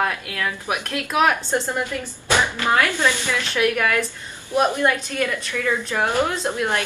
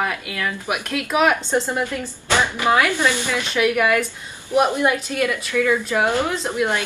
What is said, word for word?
uh, and what Kate got. So some of the things aren't mine, but I'm going to show you guys what we like to get at Trader Joe's. We like